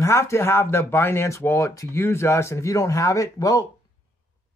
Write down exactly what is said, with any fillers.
You have to have the Binance wallet to use us. And if you don't have it, well,